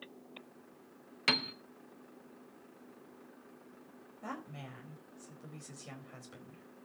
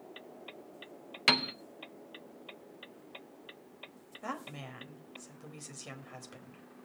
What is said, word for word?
That man said Louise's young husband